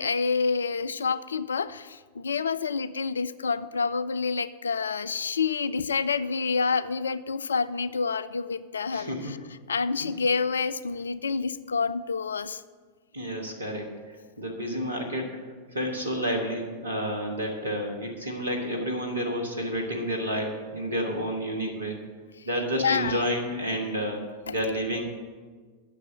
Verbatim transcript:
a shopkeeper gave us a little discount. Probably like uh, she decided we are we were too funny to argue with her, and she gave us little discount to us. Yes, correct. The busy market felt so lively uh, that uh, it seemed like everyone there was celebrating their life in their own unique way. They are just Yeah, enjoying and uh, they are living.